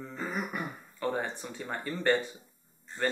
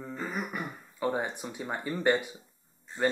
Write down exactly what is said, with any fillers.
Oder zum Thema im Bett, wenn